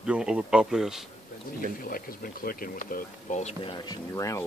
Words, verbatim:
Doing overpower players. He, I feel like has been clicking with the ball screen action. You ran a